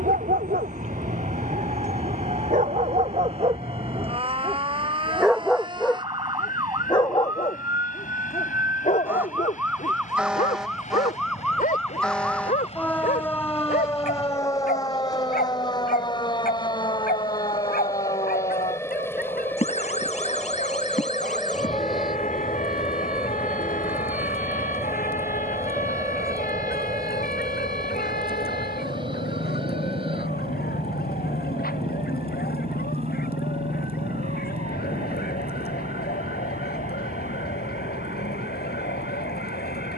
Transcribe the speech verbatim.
(no speech)